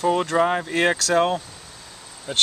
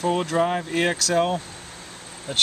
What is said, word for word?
Four-wheel drive E X L.